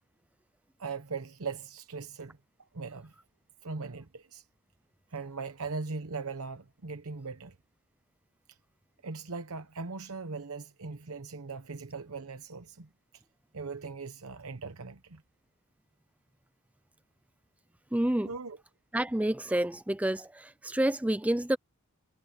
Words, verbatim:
I felt less stressed uh, for many days, and my energy level are getting better. It's like a emotional wellness influencing the physical wellness also. Everything is uh, interconnected. Hmm, that makes sense because stress weakens the